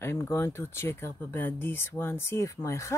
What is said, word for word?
I'm going to check up about this one, see if my